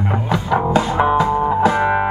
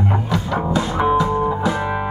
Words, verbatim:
(no speech)